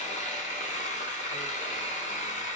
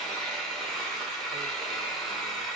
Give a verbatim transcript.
Okay, okay.